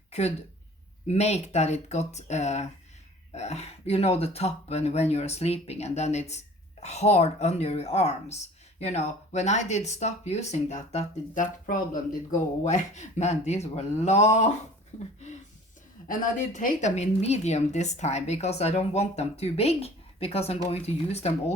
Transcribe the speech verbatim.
could make that it got uh, uh, you know, the top when when you're sleeping, and then it's hard under your arms. You know, when I did stop using that, that did, that problem did go away. Man, these were long. And I did take them in medium this time because I don't want them too big, because I'm going to use them all